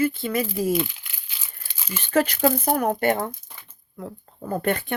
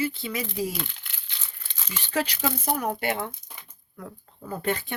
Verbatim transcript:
qui mettent des, du scotch comme ça, on en perd un. Bon, on n'en perd qu'un.